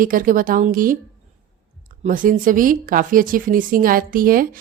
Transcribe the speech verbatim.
करके बताऊंगी। मशीन से भी काफ़ी अच्छी फिनिशिंग आती है।